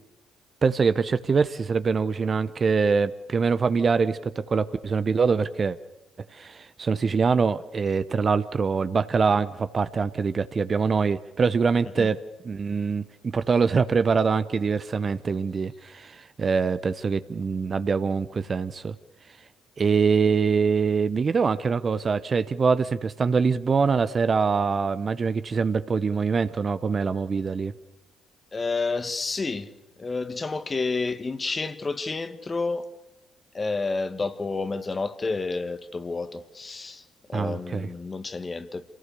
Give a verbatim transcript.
Penso che per certi versi sarebbe una cucina anche più o meno familiare rispetto a quella a cui sono abituato perché sono siciliano e tra l'altro il baccalà fa parte anche dei piatti che abbiamo noi, però Mhm. sicuramente mh, in Portogallo sarà preparato anche diversamente, quindi eh, penso che mh, abbia comunque senso. E mi chiedevo anche una cosa, cioè tipo ad esempio stando a Lisbona la sera immagino che ci sia un bel po' di movimento, no? Com'è la movida lì? Eh, sì, eh, diciamo che in centro-centro, eh, dopo mezzanotte è tutto vuoto. Ah, ok. Ehm, non c'è niente.